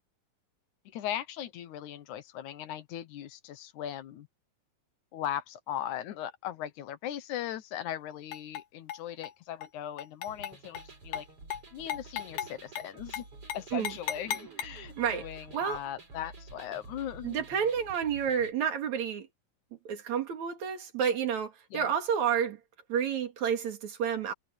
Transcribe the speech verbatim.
Because I actually do really enjoy swimming, and I did used to swim laps on a regular basis, and I really enjoyed it because I would go in the mornings. It would just be like me and the senior citizens, essentially, right? Doing, well, uh, that swim. Depending on your, not everybody is comfortable with this, but you know, yeah. there also are free places to swim